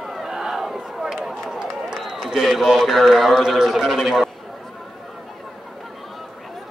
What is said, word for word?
To gain the ball carrier, however, there's a penalty mark.